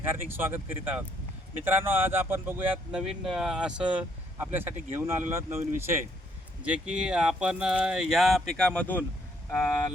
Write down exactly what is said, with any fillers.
हार्दिक स्वागत करीत आहोत. मित्रांनो, आज आपण बघूयात नवीन असं आपल्यासाठी घेऊन आलेलो आहोत नवीन विषय, जे की आपण या पिकामधून